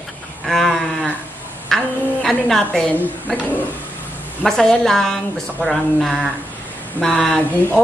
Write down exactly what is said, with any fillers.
Uh, ang ano natin, maging masaya lang. Gusto ko lang na maging